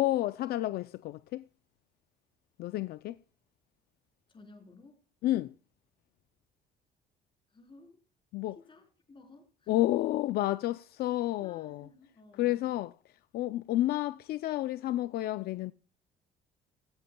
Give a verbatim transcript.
뭐 사달라고 했을 것 같아? 너 생각에? 저녁으로? 응. 뭐, 피자? 햄버거? 오, 맞았어. 어. 그래서, 어, 엄마 피자 우리 사 먹어요. 그랬는